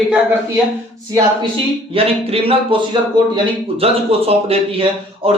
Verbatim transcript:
क्या करती है, सीआरपीसी यानी क्रिमिनल प्रोसीजर कोड यानी जज को सौंप देती है और